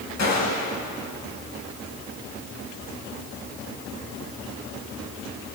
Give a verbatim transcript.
(no speech)